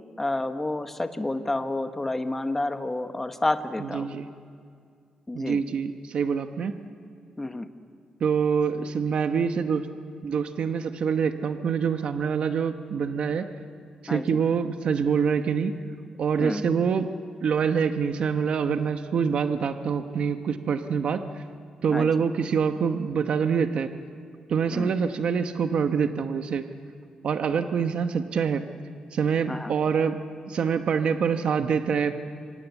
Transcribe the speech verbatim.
अ, वो सच बोलता हो, थोड़ा ईमानदार हो और साथ देता जी, हो। जी। जी। जी, जी, सही बोला आपने। हुँ, हुँ। तो स मैं भी इसे दोस्त दोस्ती में सबसे पहले देखता हूँ कि मतलब जो सामने वाला जो बंदा है, जैसे हाँ कि जी। वो सच बोल रहा है कि नहीं और जैसे हुँ। वो लॉयल है कि नहीं। जैसे मतलब अगर मैं उसको कुछ बात बताता हूँ अपनी कुछ पर्सनल बात, तो हाँ मतलब जी। वो किसी और को बता तो नहीं देता है। तो मैं इसे हुँ। मतलब सबसे पहले इसको प्रायोरिटी देता हूँ जैसे। और अगर कोई इंसान सच्चा है, समय हाँ, हाँ। और समय पड़ने पर साथ देता है